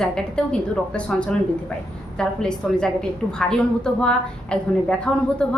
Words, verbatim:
জায়গাটাতেও কিন্তু রক্তের সঞ্চালন বৃদ্ধি পায়, যার ফলে স্তনের জায়গাটি একটু ভারী অনুভূত হওয়া, এক ধরনের ব্যথা অনুভূত হওয়া